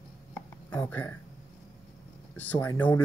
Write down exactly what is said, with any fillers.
Okay. So I noticed